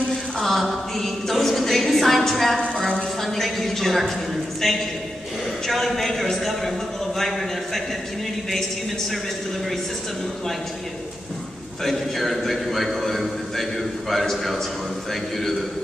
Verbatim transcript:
uh, the those with the inside track, or are we funding Thank the people in our communities? Thank you. Charlie Baker, as governor, what will a vibrant and effective community-based human service delivery system look like to you? Thank you, Karen. Thank you, Michael, and thank you to the Providers Council, and thank you to the